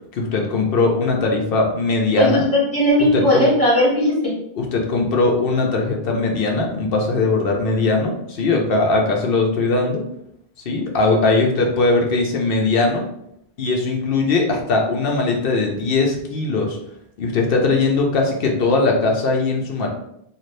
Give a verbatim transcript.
que usted compró una tarifa Pues mediana, usted tiene mis usted, com- boletos, a ver, fíjese. usted compró una tarjeta mediana, un pasaje de abordar mediano, ¿sí? Acá, acá se lo estoy dando, ¿sí? Ah, ahí usted puede ver que dice mediano y eso incluye hasta una maleta de diez kilos y usted está trayendo casi que toda la casa ahí en su mano.